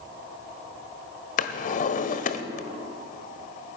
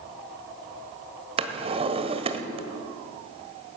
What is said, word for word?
(no speech)